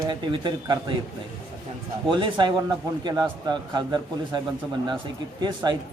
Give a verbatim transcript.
ते वितरित करता येत नाही. कोल्हे साहेबांना फोन केला असता खासदार कोल्हे साहेबांचं म्हणणं असं आहे की ते साहित्य